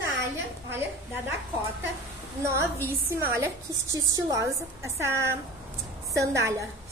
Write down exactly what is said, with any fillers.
Sandália, olha, da Dakota, novíssima, olha que estilosa essa sandália.